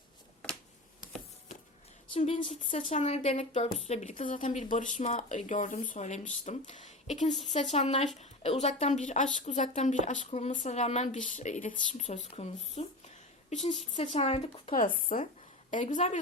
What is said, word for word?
Şimdi birinci seti seçenleri Dernek Dörgüsü'yle birlikte zaten bir barışma gördüğümü söylemiştim. İkinci seti seçenler uzaktan bir aşk, uzaktan bir aşk olmasına rağmen bir iletişim söz konusu. Üçüncü seti seçenler de Kupa Ası. Güzel bir